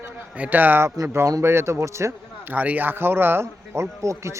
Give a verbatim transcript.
এটা আপনার ব্রাউনবাড়িয়াতে পড়ছে। আর এই আখাউড়া অল্প কিছু